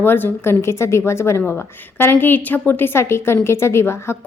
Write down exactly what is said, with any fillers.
आवर्जून कणकेचा दिवाच बनवावा, कारण की इच्छापूर्तीसाठी कणकेचा दिवा हा